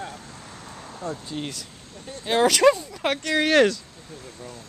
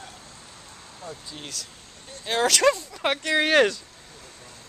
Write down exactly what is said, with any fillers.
Oh jeez. Yeah, where the fuck here he is?